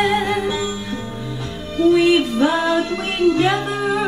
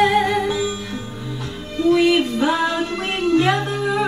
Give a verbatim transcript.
We vowed we never